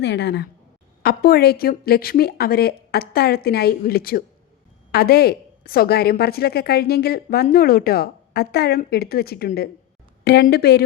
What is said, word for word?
നേടാനാ? അപ്പോഴേക്കും ലക്ഷ്മി അവരെ അത്താഴത്തിനായി വിളിച്ചു. അതെ, സ്വകാര്യം പറച്ചിലൊക്കെ കഴിഞ്ഞെങ്കിൽ വന്നോളൂ കേട്ടോ, അത്താഴം എടുത്തു വച്ചിട്ടുണ്ട്. രണ്ടുപേരും